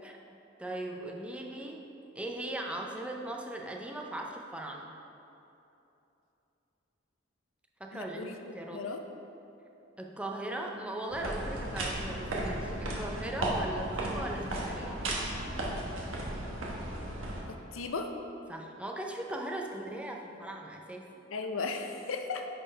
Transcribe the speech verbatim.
طيب قولي لي ايه هي عاصمة مصر القديمة في عصر الفراعنة؟ فاكرة ولا اديك قولي اختيارات؟ اختيارات. القاهرة، ما والله لو قلت لك هتعرفيها بس القاهرة ولا طيبة ولا اسكندرية؟ الطيبة. صح، ما هو كانش في القاهرة واسكندرية في الفراعنة اساسا. ايوه.